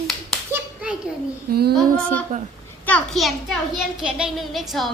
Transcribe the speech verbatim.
คิดได้ตัวนี้อืมสิบเจ้าเขียนเจ้าเฮียนเขียนได้หนึ่งได้สอง